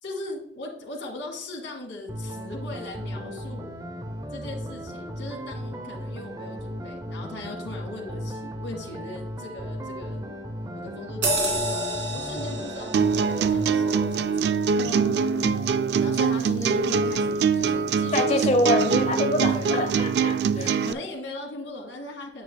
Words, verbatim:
就是我我找不到适当的词汇来描述这件事情，就是当可能因为我没有准备，然后他又突然问了起问起了这个这个我的工作经验，我瞬间不知道，然后所以他从那边开始再继续问，他听不懂。